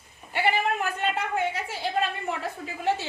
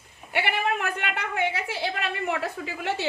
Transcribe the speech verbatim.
এখানে আমার মশলাটা হয়ে গেছে, এবার আমি মটরশুঁটিগুলো দিয়ে